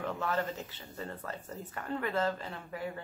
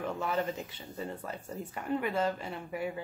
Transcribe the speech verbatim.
a lot of addictions in his life that he's gotten rid of, and I'm very, very